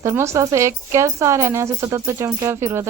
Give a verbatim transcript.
तर मस्त असं एक्याच साऱ्याने असं सतत चमचा फिरवत